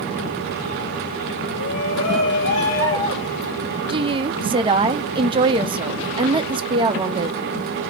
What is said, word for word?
Do you, said I, enjoy yourself, and let this be our rendezvous.